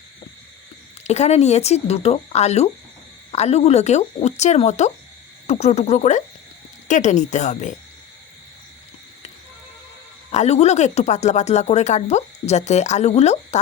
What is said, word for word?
এখানে নিয়েছি দুটো আলু, আলুগুলোকেও উচ্ছের মতো টুকরো টুকরো করে কেটে নিতে হবে। আলুগুলোকে একটু পাতলা পাতলা করে কাটবো যাতে আলুগুলো